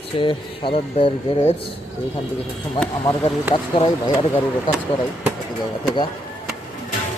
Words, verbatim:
সে সাদার Dyer garage, এইখান থেকে সবসময় আমার গাড়ির কাজ করাই, ভাইয়ার গাড়িরও কাজ করাই এই জায়গা থেকে।